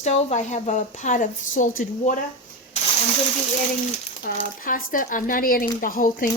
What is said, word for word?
stove, I have a pot of salted water. I'm going to be adding uh, pasta. I'm not adding the whole thing